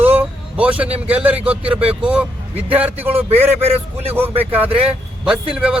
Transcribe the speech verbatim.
ಬಹುಶಃ ನಿಮ್ಗೆಲ್ಲರಿಗೂ ಗೊತ್ತಿರಬೇಕು, ವಿದ್ಯಾರ್ಥಿಗಳು ಬೇರೆ ಬೇರೆ ಸ್ಕೂಲಿಗೆ ಹೋಗ್ಬೇಕಾದ್ರೆ ಬಸ್ಸಿನ ವ್ಯವಸ್ಥೆ